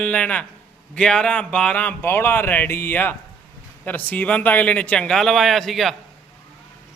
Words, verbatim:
ਲੈਣਾ ਗਿਆਰਾਂ ਬਾਰਾਂ ਬੌਲਾ ਰੈਡੀ ਆ। ਯਾਰ ਸੀਵਨ ਤਾਂ ਅਗਲੇ ਨੇ ਚੰਗਾ ਲਵਾਇਆ ਸੀਗਾ।